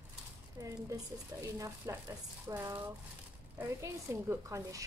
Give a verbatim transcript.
And this is the inner flap as well. Everything is in good condition.